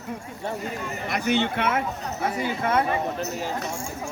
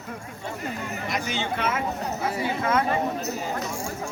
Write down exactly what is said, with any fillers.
I see you, Kai. I see you, Kai.